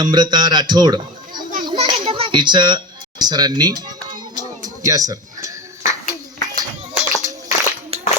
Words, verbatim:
अमृता राठोड हिचं सरांनी या सर